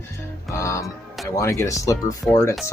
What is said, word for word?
Um, I want to get a slipper for it at some